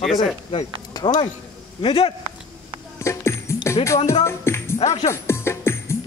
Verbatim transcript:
Oke, okay, guys. Rolling. Music. three, two, one, zero. Action.